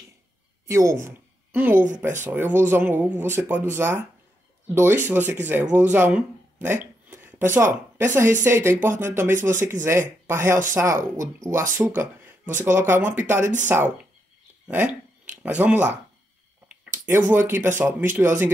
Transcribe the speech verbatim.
e ovo. Um ovo, pessoal. Eu vou usar um ovo, você pode usar dois, se você quiser. Eu vou usar um, né? Pessoal, essa receita é importante também se você quiser, para realçar o, o açúcar, você colocar uma pitada de sal, né? Mas vamos lá. Eu vou aqui, pessoal, misturar os ingredientes.